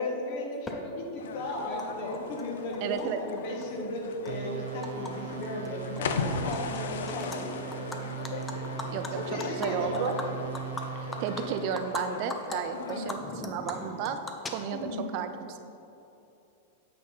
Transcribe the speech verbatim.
Özgüveni çok bir tık daha arttı. Evet evet. beş yıldır kitap görmüyorum. Yok yok, çok güzel oldu. Tebrik ediyorum ben de. Gayet başarılısın alanında. Konuya da çok hakimsin.